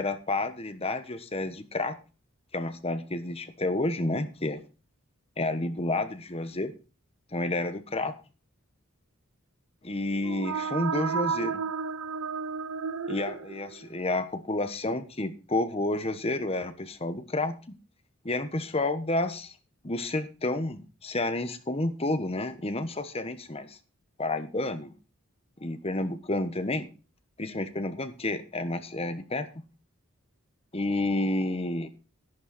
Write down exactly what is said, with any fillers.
era padre da diocese de Crato, que é uma cidade que existe até hoje, né? Que é, é ali do lado de Juazeiro. Então ele era do Crato e fundou Juazeiro. E a, e, a, e a população que povoou Juazeiro era o pessoal do Crato e era o pessoal das, do sertão cearense como um todo, né? E não só cearense, mas paraibano e pernambucano também, principalmente pernambucano, porque é mais é ali perto. E,